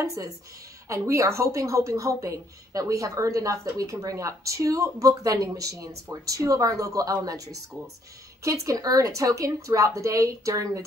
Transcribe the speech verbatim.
expenses. And we are hoping, hoping, hoping that we have earned enough that we can bring out two book vending machines for two of our local elementary schools. Kids can earn a token throughout the day during the